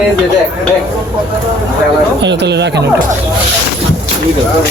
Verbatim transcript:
তাহলে রাখেন ওটা